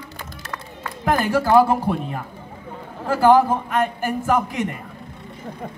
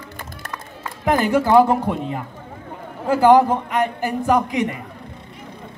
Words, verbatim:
等下佫甲我讲困去啊，佫甲我讲爱演奏紧的。